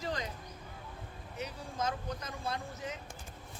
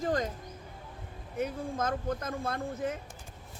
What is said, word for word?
જો એવું મારું પોતાનું માનવું છે